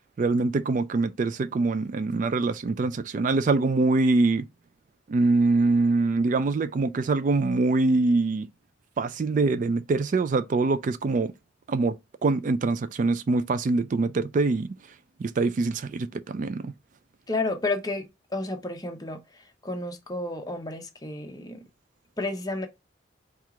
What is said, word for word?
Realmente como que meterse como en, en una relación transaccional es algo muy, mm, digámosle como que es algo muy fácil de, de meterse, o sea, todo lo que es como amor con, en transacciones es muy fácil de tú meterte y, y está difícil salirte también, ¿no? Claro, pero que, o sea, por ejemplo, conozco hombres que precisamente,